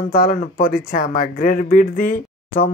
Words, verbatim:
सञ्चालन परीक्षामा ग्रेड वृद्धि,